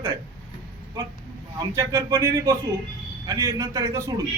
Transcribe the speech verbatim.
पण आमच्या कल्पनेने बसू आणि नंतर एकदा सोडून